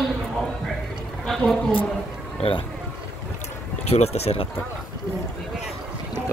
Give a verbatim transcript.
Đây là chua lột ta sẽ rặt